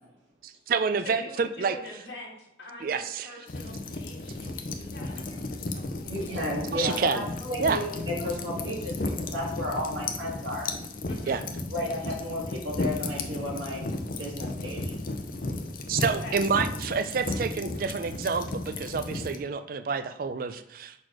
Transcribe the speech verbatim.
So an event, for, like, an event on yes. personal page. You can. Yeah. She can. Yeah. You can get personal pages because that's where all my friends are. Yeah. Right. I have more people there than I do on my business page. So in my, let's take a different example because obviously you're not going to buy the whole of